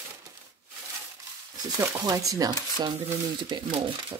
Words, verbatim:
It's not quite enough, so I'm going to need a bit more, but